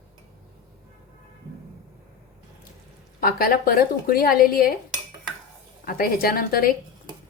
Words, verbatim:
पाकाला परत उकळी आलेली आहे. आता ह्याच्यानंतर एक